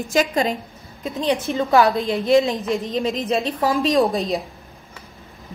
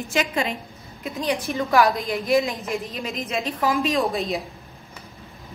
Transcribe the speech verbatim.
Check करें कितनी अच्छी लुक आ गई है। ये लीजिए जी, ये मेरी जेली फॉर्म भी हो गई है।